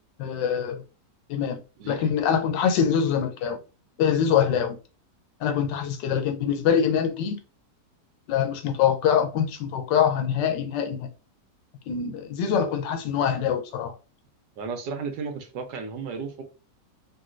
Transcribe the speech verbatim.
آه امام. لكن انا كنت حاسس ان زيزو زملكاوي، زيزو اهلاوي. انا كنت حاسس كده، لكن بالنسبه لي امام دي لا، مش متوقع، ما كنتش متوقعها نهائي نهائي نهائي. لكن زيزو انا كنت حاسس ان هو اهلاوي بصراحه. انا الصراحه الاثنين ما كنتش متوقع ان هم يروحوا،